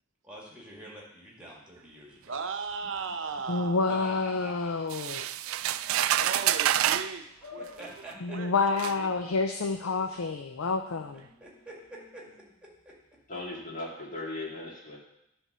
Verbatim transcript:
Well, that's because your hair let you down thirty years ago. Ah! Whoa! Wow, here's some coffee. Welcome. Tony's been up for thirty-eight minutes, but